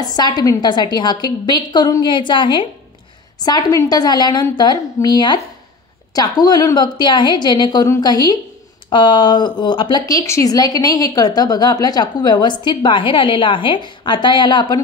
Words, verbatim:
साठ मिनिटांसाठी हा केक बेक करून घ्यायचा आहे। साठ मिनिटं झाल्यानंतर मी यात चाकू घालून बघते आहे, जेणेकरून काही आपला केक शिजलाय की नाही हे कळतं। बघा आपला चाकू व्यवस्थित बाहेर आलेला आहे। आता याला आपण